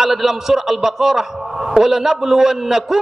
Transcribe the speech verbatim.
dalam surah Al-Baqarah, "Wala nabluwannakum